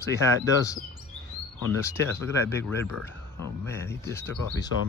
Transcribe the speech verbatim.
See how it does on this test. Look at that big red bird. Oh man, he just took off. He saw him.